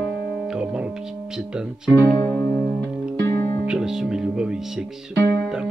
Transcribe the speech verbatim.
Kawamalo pietante. Uchala sume luba wi sex.